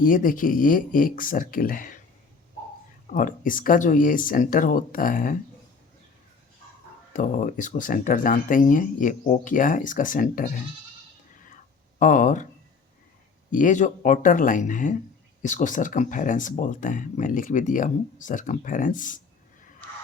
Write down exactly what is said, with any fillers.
ये देखिए ये एक सर्किल है और इसका जो ये सेंटर होता है, तो इसको सेंटर जानते ही हैं, ये ओ क्या है, इसका सेंटर है। और ये जो आउटर लाइन है इसको सरकमफेरेंस बोलते हैं, मैं लिख भी दिया हूँ सरकमफेरेंस।